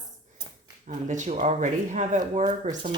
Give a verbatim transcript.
um, that you already have at work, or someone